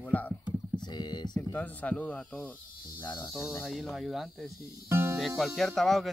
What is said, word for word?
volado. Sí, sí. Entonces saludos a todos, claro, a todos ahí los ayudantes y de cualquier trabajo que